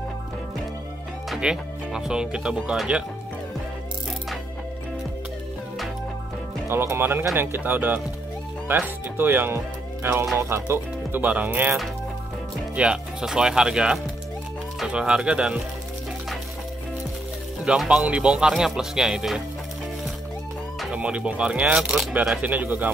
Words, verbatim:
Oke, langsung kita buka aja. Kalau kemarin kan yang kita udah tes itu yang L nol satu itu barangnya ya sesuai harga, sesuai harga dan gampang dibongkarnya, plusnya itu ya. Gampang dibongkarnya, terus beresinnya juga gampang.